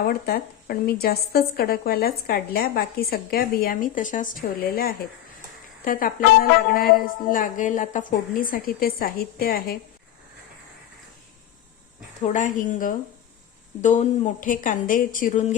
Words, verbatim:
आवडतात, पण मी जास्तच कडकवाल्याच काढल्या, बाकी सगळ्या बिया मी तशाच ठेवलेल्या आहेत. त्यात आपल्याला लागणार लागेल आता फोडणीसाठी ते साहित्य आहे. थोडा हिंग, दोन मोठे कांदे चिरून